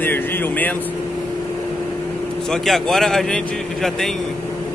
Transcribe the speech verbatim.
energia ou menos. Só que agora a gente já tem